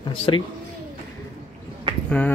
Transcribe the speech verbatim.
Asri. Nah,